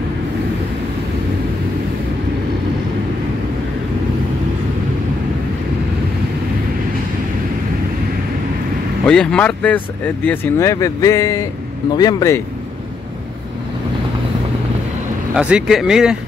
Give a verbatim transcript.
Hoy es martes diecinueve de noviembre. Así que mire.